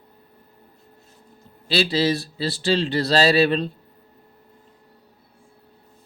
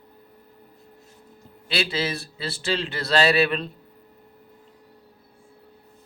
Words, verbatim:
it is still desirable.